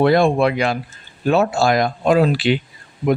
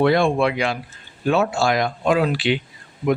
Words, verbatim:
खोया हुआ ज्ञान लौट आया और उनकी